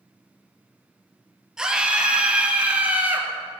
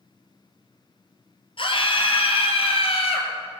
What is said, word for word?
(no speech)